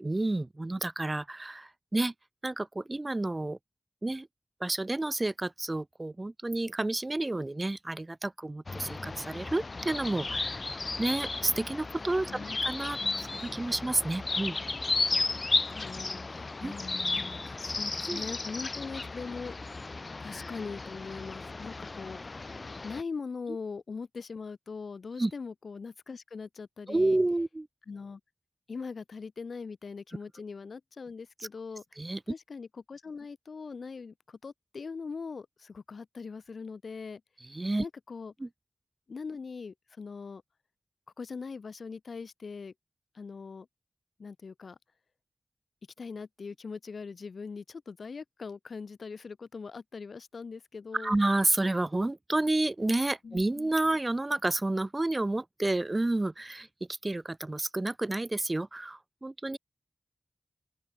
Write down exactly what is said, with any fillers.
うん、ものだから、ね、なんかこう今のね、場所での生活をこうほんとに噛み締めるようにね、ありがたく思って生活されるっていうのも、ね、素敵なことじゃないかな、そんな気もしますね。うん。ああ、うん。でも、たそうですね、ほんとにそれも確かにと思います。なんかこう、ないものうん。を思ってしまうと、どうしうん。てもこう懐かしくなっちゃったうり、ーん。あの、今が足りてないみたいな気持ちにはなっちゃうんですけそうでど、すね。うん。確かにここじゃないとないことっていうのもすごくあったりはするので、ね。なんかこうん。う、なのに、その、ここじゃない場所に対して、あの、なんというか、行きたいなっていう気持ちがある自分にちょっと罪悪感を感じたりすることもあったりはしたんですけど。ああ、それはほんとにね、うんみんうん。な世の中そんな風に思って、うん、生きている方も少なくないですよ。ほんとに